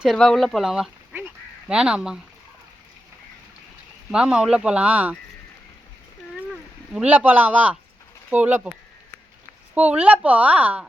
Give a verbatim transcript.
சரி வா உள்ளே போகலாம் வா. வேணாம்மா வாம்மா உள்ளே போகலாம். உள்ளே போகலாம் வா. போ உள்ளே போ போ உள்ளே போ.